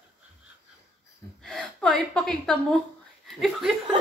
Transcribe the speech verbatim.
Pa, ipakita mo. Ipakita mo.